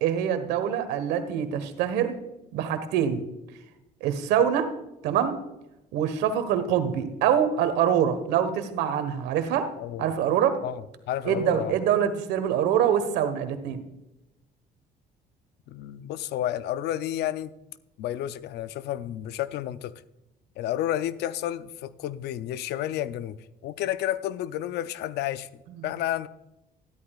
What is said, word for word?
ايه هي الدولة التي تشتهر بحاجتين؟ الساونا تمام والشفق القطبي او الارورا، لو تسمع عنها. عارفها؟ عارف الارورا؟ اه عارف ايه الدولة ايه الارورا. الدولة اللي بتشتهر بالارورا والساونا الاثنين؟ بص، هو القارورة دي يعني بيولوجيك احنا بنشوفها بشكل منطقي. القارورة دي بتحصل في القطبين، يا الشمالي يا الجنوبي، وكده كده القطب الجنوبي مفيش حد عايش فيه، فاحنا